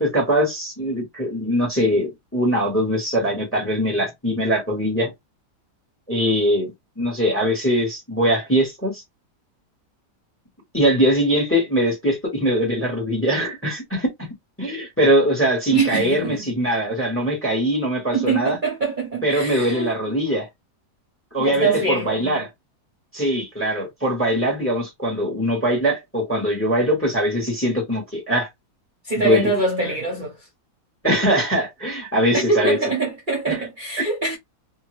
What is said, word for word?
pues capaz, eh, que- no sé, una o dos veces al año tal vez me lastime la rodilla. Eh, no sé, a veces voy a fiestas y al día siguiente me despierto y me duele la rodilla. Pero, o sea, sin caerme, sin nada. O sea, no me caí, no me pasó nada, pero me duele la rodilla. Ya estás Obviamente por viejo. bailar. Sí, claro, por bailar, digamos, cuando uno baila o cuando yo bailo, pues a veces sí siento como que, ah, Si te avientas duele. los peligrosos. A veces, a veces.